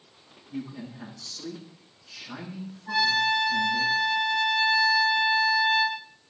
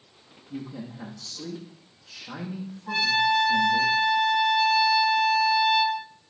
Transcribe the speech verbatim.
You can have sleek, shiny fur and hair.